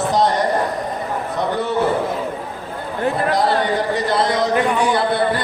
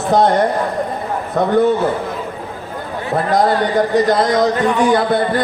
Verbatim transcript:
है सब लोग भंडारा लेकर के जाएं और दीदी यहाँ बैठे